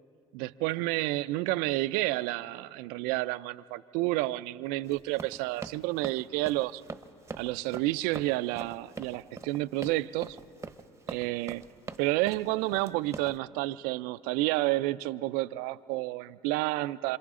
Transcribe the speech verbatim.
Después me, nunca me dediqué a la, en realidad a la manufactura o a ninguna industria pesada. Siempre me dediqué a los, a los servicios y a la, y a la gestión de proyectos. Eh, pero de vez en cuando me da un poquito de nostalgia y me gustaría haber hecho un poco de trabajo en planta.